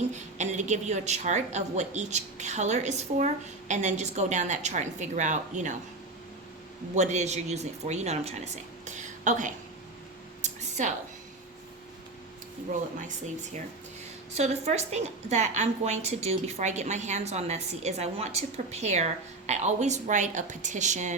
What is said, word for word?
and it'll give you a chart of what each color is for, and then just go down that chart and figure out, you know, what it is you're using it for. You know what I'm trying to say. Okay, so roll up my sleeves here. So the first thing that I'm going to do before I get my hands all messy is I want to prepare. I always write a petition